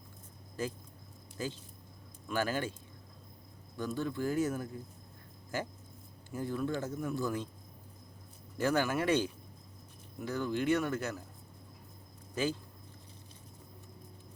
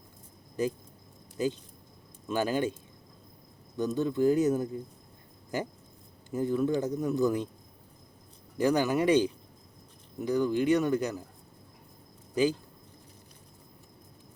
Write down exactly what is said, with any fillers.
ഏയ് ഏയ് നനങ്ങടേ, ഇതെന്തൊരു പേടിയാണ് നിനക്ക്? ഏ ഇങ്ങനെ ചുരുണ്ട് കിടക്കുന്നെന്ന് തോന്നി. ഡേ ഒന്ന് ഇണങ്ങടേ, എൻ്റെ വീഡിയോ ഒന്ന് എടുക്കാനാ. ഏയ്